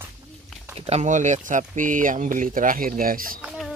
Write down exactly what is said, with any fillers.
Kita mau lihat sapi yang beli terakhir, guys.